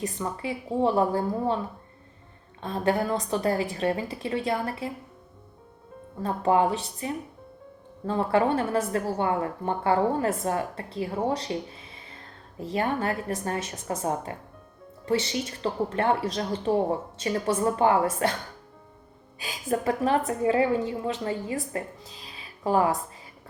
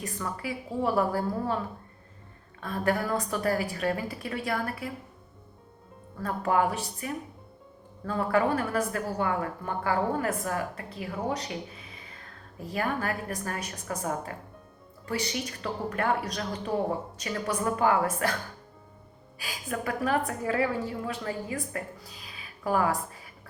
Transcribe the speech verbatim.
смаки, кола, лимон. дев'яносто дев'ять гривень такі льодяники на паличці. Ну, макарони мене здивували. Макарони за такі гроші, я навіть не знаю, що сказати. Пишіть, хто купляв і вже готово, чи не позлипалися. За п'ятнадцять гривень їх можна їсти. Клас.